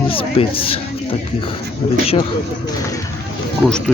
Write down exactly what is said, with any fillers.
спец в таких речах коштує